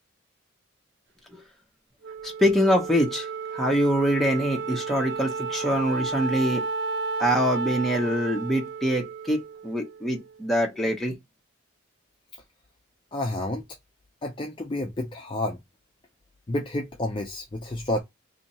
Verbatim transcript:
Speaking of which, have you read any historical fiction recently? I have been a l- bit a kick with, with that lately. I haven't. I tend to be a bit hard, bit hit or miss with historical.